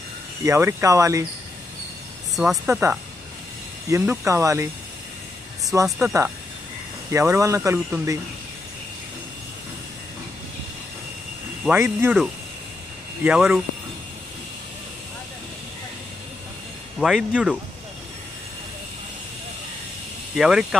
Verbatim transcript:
ఎవరికి కావాలి? స్వస్థత ఎందుకు కావాలి? స్వస్థత ఎవరి వలన కలుగుతుంది? వైద్యుడు ఎవరు? వైద్యుడు ఎవరికి